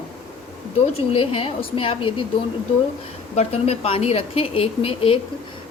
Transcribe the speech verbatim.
दो चूल्हे हैं, उसमें आप यदि दो दो बर्तनों में पानी रखें, एक में एक